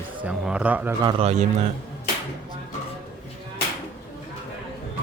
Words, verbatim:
เสียงหัวเราะแล้วก็รอยยิ้มนะ